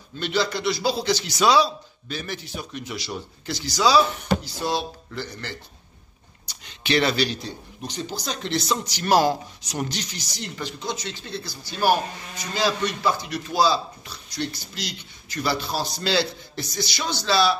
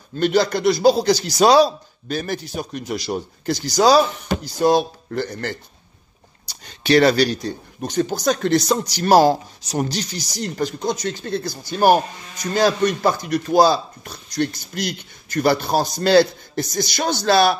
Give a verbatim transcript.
Mais de Akadosh Baruch Hu, qu'est-ce qui sort? Béhémet, il sort qu'une seule chose. Qu'est-ce qui sort? Il sort le Hémet, qui est la vérité. Donc c'est pour ça que les sentiments sont difficiles, parce que quand tu expliques avec les sentiments, tu mets un peu une partie de toi, tu, tu expliques, tu vas transmettre, et ces choses-là,